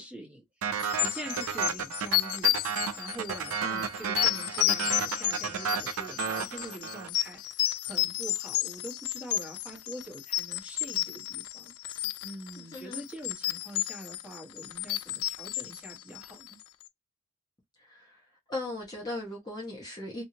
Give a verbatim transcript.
适应。我现在就是有点焦虑，然后晚上这个睡眠质量下降，会导致我白天的这个状态很不好，我都不知道我要花多久才能适应这个地方。嗯，觉得这种情况下的话，我应该怎么调整一下比较好呢？嗯，我觉得如果你是一